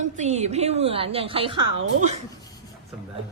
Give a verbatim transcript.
ต้องจีบให้เหมือนอย่างใครเขาสำได้